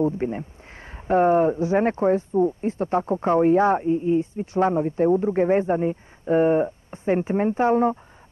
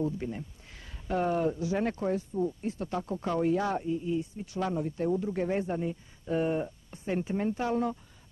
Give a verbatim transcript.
Udbine. Žene koje su isto tako kao i ja i, i svi članovi te udruge vezani e, sentimentalno